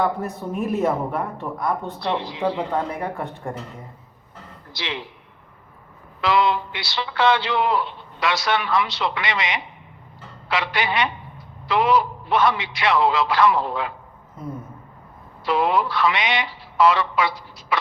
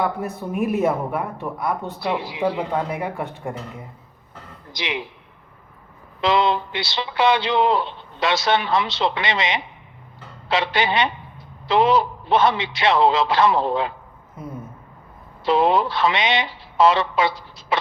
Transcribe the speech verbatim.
आपने सुन ही लिया होगा तो आप उसका उत्तर बताने का कष्ट करेंगे। जी, तो ईश्वर का जो दर्शन हम सपने में करते हैं तो वह मिथ्या होगा, भ्रम होगा। तो हमें और